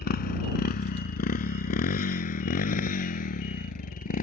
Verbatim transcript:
(no speech)